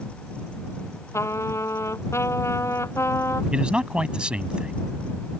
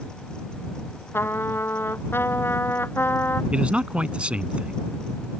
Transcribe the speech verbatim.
It is not quite the same thing.